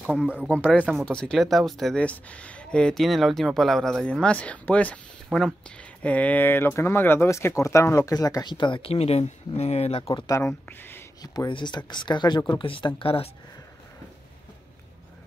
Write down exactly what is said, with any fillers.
com comprar esta motocicleta, ustedes eh, tienen la última palabra de alguien más. Pues bueno, eh, lo que no me agradó es que cortaron lo que es la cajita de aquí, miren, eh, la cortaron. Y pues estas cajas yo creo que sí están caras.